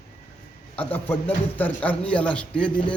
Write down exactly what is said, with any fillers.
आता फडणवीस सरकारने याला स्टे दिले